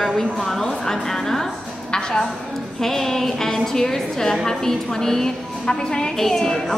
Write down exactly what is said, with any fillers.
Our Wink models, I'm Anna. Asha. Hey, and cheers to happy twenty eighteen.